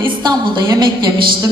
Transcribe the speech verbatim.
İstanbul'da yemek yemiştim.